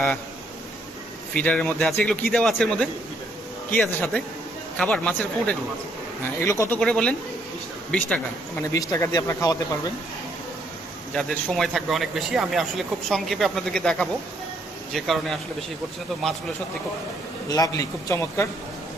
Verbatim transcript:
ফিডারের মধ্যে আছে। এগুলো কি দেওয়া আছে? এর মধ্যে কি আছে সাথে? খাবার, মাছের ফুড এগুলো। হ্যাঁ, এগুলো কত করে বলেন? বিশ টাকা। মানে বিশ টাকা দিয়ে আপনারা খাওয়াতে পারবেন যাদের সময় থাকবে অনেক বেশি। আমি আসলে খুব সংক্ষেপে আপনাদেরকে দেখাবো, যে কারণে আসলে বেশি করছি না। তো মাছগুলো সত্যি খুব লাভলি, খুব চমৎকার।